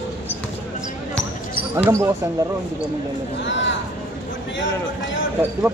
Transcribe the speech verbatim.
Hanggang bukas ang laro, hindi ko maglalaro. Di ba